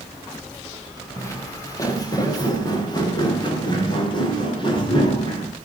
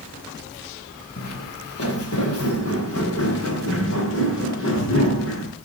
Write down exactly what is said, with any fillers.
(no speech)